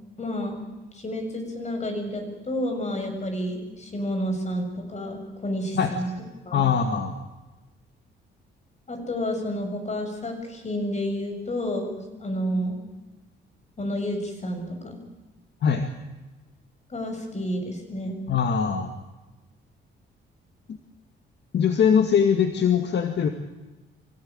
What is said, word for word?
まあ、鬼滅つながりだと、まあ、やっぱり下野さんとか小西はい。さんとか、ああとはその他作品で言うと、あの、小野友樹さんとかあ、はい。が好きですね。ああ、女性の声優で注目されてる